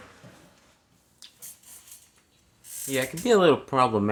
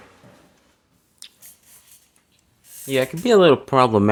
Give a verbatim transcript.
Yeah, it can be a little problematic.